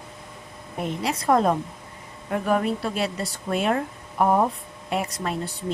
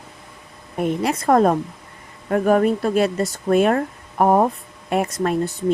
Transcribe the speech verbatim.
Okay, next column. We're going to get the square of x minus